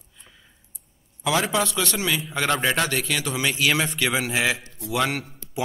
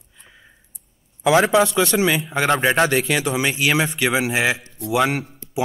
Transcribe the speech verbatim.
हमारे पास क्वेश्चन में अगर आप डाटा देखें तो हमें ईएमएफ गिवन है वन